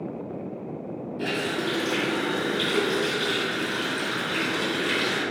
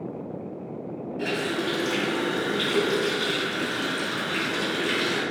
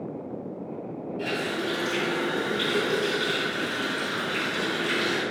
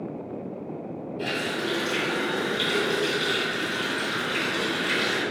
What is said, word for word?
(no speech)